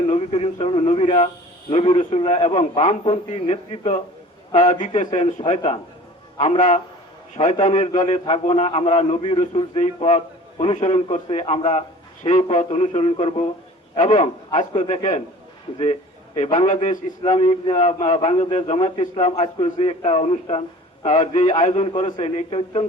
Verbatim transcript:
নবী করিম সাল্লাল্লাহু নবীরা নবী রাসূলরা এবং বামপন্থী নেতৃত্ব দিতেছেন শয়তান। আমরা শয়তানের দলে থাকবো না, আমরা নবী রাসূল যেই পথ অনুসরণ করতে আমরা সেই পথ অনুসরণ করব। এবং আজকে দেখেন যে এই বাংলাদেশ ইসলামী বাংলাদেশ জামায়াত ইসলাম আজকে যে একটা অনুষ্ঠান যে আয়োজন করেছেন এটা অত্যন্ত